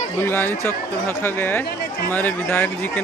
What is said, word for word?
बुलगानी चौक रखा गया है हमारे विधायक जी के